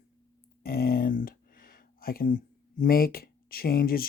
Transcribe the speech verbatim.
and I can make changes